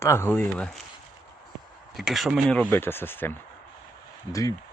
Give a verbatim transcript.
Наглили. Тільки що мені робити з цим? Дві